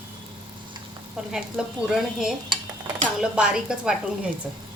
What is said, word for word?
पण ह्यातलं पुरण हे चांगलं बारीकच वाटून घ्यायचं.